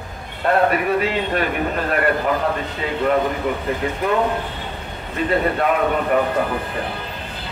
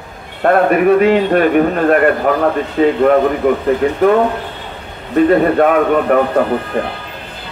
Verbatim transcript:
তারা দীর্ঘদিন ধরে বিভিন্ন জায়গায় ধর্ণা দিচ্ছে, ঘোরাঘুরি করছে, কিন্তু বিদেশে যাওয়ার কোনো ব্যবস্থা হচ্ছে না।